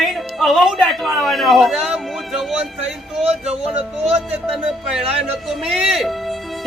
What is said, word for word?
અવાઉ દાટવાળવાના હો. હું જવાન થઈને તો જવાન હતો તે તને પહેરાય નતો મી